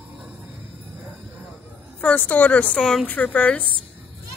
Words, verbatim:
First Order Stormtroopers.